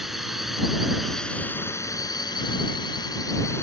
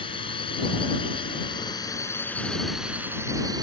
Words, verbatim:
(no speech)